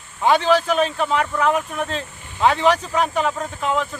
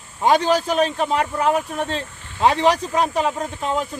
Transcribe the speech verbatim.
ఆదివాసీలో ఇంకా మార్పు రావాల్సి ఉన్నది. ఆదివాసీ ప్రాంతాల అభివృద్ధి కావాల్సి